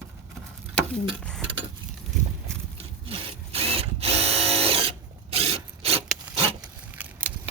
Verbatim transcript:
(no speech)